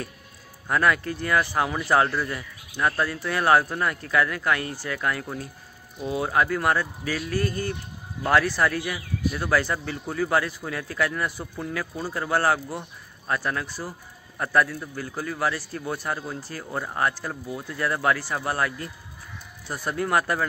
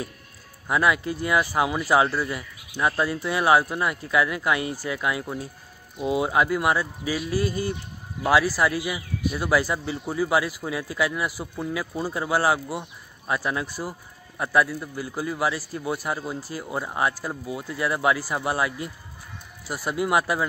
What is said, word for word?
है ना कि जियां सावन चल रहे हो ना ता दिन तो यहाँ लागतो ना कि कहते हैं कहीं से कहीं को नहीं। और अभी हमारा डेली ही बारिश आ रही है, नहीं तो भाई साहब बिल्कुल भी बारिश को नहीं आती। कहते ना सो पुण्य कौन करवा लागो अचानक सो अता दिन तो बिल्कुल भी बारिश की बौछार कौन सी। और आजकल बहुत ज़्यादा बारिश आवा लगी। तो सभी माता बहन